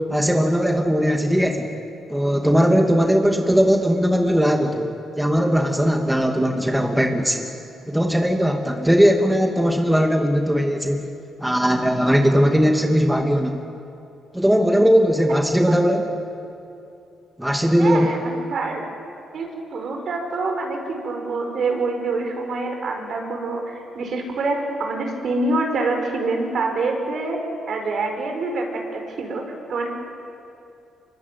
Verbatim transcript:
সে ঘটনাগুলো এখন মনে আছে, ঠিক আছে। তো তোমার উপরে তোমাদের উপর সত্য কথা তখন আমার উপরে রাগ হতো যে আমার উপর হাসো না, দাঁড়াও তোমার সেটা অপায় করছে, তখন সেটা কিন্তু ভাবতাম। যদিও এখন তোমার সঙ্গে ভালোটা বন্ধুত্ব হয়ে গেছে, আর মানে কি তোমাকে নিয়ে সে কিছু ভাবিও না। তো তোমার মনে পড়ে বন্ধু সে ভার্সিটির কথা বলে, ভার্সিটি হ্যাঁ, আর এর শুরুটা তো মানে কি বলবো যে ওই যে ওই সময়ের আড্ডাগুলো, বিশেষ করে আমাদের সিনিয়র যারা ছিলেন তাদের যে র্যাগের যে ব্যাপারটা ছিল, তোমার